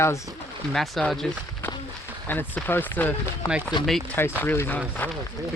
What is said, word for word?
massages, and it's supposed to make the meat taste really nice.